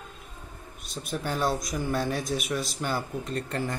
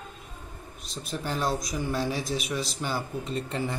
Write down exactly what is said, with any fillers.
सबसे पहला option manage S O S में आपको क्लिक करना है।